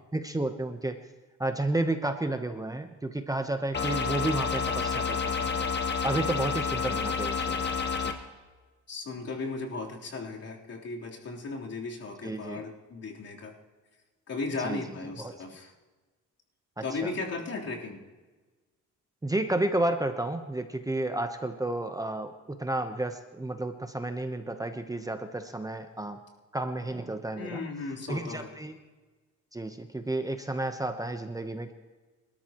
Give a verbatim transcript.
भिक्षु होते हैं उनके अ, झंडे भी काफ़ी लगे हुए हैं क्योंकि कहा जाता है कि वो भी वहाँ पे तपस्या करते हैं। अभी तो बहुत ही सुंदर बनाते हैं उसे। जी, सुनकर भी मुझे बहुत अच्छा लग रहा है क्योंकि बचपन से ना मुझे भी शौक है जी, जी। पहाड़ देखने का। कभी जा जी, नहीं जी, पाए जी, उस बहुत तरफ। सुंदर। तो अभी अच्छा। भी क्या करते हैं ट्रैकिंग? जी, कभी-कभार करता हूँ जी, क्योंकि आजकल तो अ, उतना व्यस्त मतलब उतना समय नहीं मिल पाता है क्योंकि ज़्यादातर समय अ, काम में ही निकलता है मेरा। हुँ, हुँ, सो लेकिन तो जब है। भी जी, जी, क्योंकि एक समय ऐसा आता है ज़िंदगी में